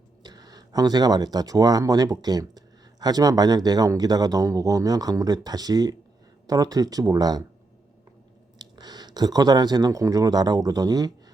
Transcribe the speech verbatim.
황새가 말했다. 좋아, 한번 해볼게. 하지만 만약 내가 옮기다가 너무 무거우면 강물에 다시 떨어뜨릴지 몰라. 그 커다란 새는 공중으로 날아오르더니